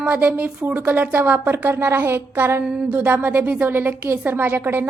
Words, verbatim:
मध्ये मी फूड कलरचा वापर करणार आहे, कारण दुधामध्ये भिजवलेले केसर माझ्याकडे